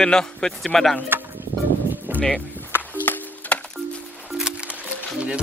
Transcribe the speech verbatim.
เนาะเพื่อจะมาดังนี่